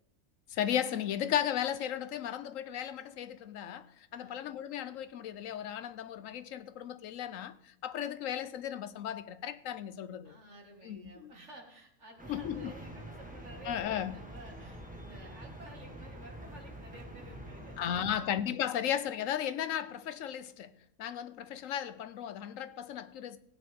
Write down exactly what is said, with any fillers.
சரியா சொன்னீங்க. எதுக்காக வேலை செய்றோன்றதே மறந்து போயிட்டு வேலை மட்டும் செய்துட்டு இருந்தா, அந்த பலன முழுமையா அனுபவிக்க முடியாது இல்லையா? ஒரு ஆனந்தம், ஒரு மகிழ்ச்சியானது குடும்பத்தில இல்லன்னா, அப்புறம் எதுக்கு வேலை செஞ்சு நம்ம சம்பாதிக்கிறோம். கரெக்ட் தான் நீங்க சொல்றது. ம். அருமைங்க. அதுதான் அந்த இன்னொன்னு சொல்லணும் அ, நெறைய பேர் அ. நம்ம இந்த ஆல்கஹாலிக் மாரி வொர்க்கஹாலிக் நெறைய பேர் இருக்காங்க. ஆ கண்டிப்பா சரியா சொன்னீங்க. அதாவது என்னன்னா புரொஃபஷனலிஸ்ட் நாங்க வந்து புரொஃபஷனலா இதில பண்றோம். அது ஹண்ட்ரட் பெர்சென்ட் அக்யூரசி